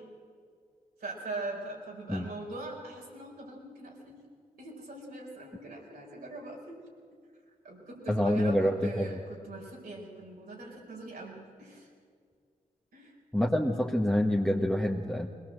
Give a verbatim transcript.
ف... ف... ف... فبيبقى مم. الموضوع احس ان هو طب انا ممكن اقفل، انت اتصلت بيا بس انا ممكن اقفل، عايزه اجرب اقفل. كنت انا عمري ما صغيره وكنت جربت الحوار ده. كنت ملفوت، يعني كان الموضوع ده لفت نظري قوي. عامة فترة زمان دي بجد الواحد